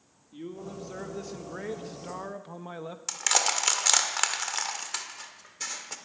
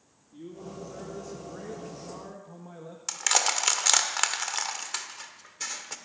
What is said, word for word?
You will observe this engraved star upon my left.